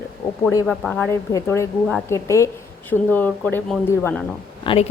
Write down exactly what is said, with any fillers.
ওপরে বা পাহাড়ের ভেতরে গুহা কেটে সুন্দর করে মন্দির বানানো। আর